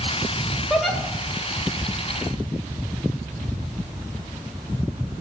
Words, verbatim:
(no speech)